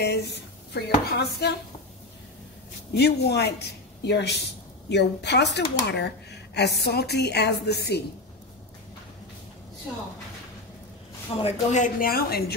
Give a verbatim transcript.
is for your pasta, you want your, your pasta water as salty as the sea. So I'm going to go ahead now and